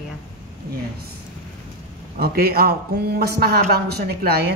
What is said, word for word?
Yeah. Yes. Okay, oh, kung mas mahaba ang gusto ni client,